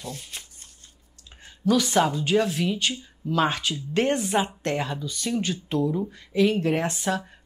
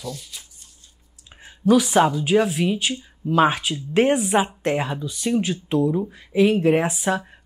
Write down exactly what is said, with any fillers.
Bom, no sábado, dia vinte, Marte desaterra do signo de Touro e ingressa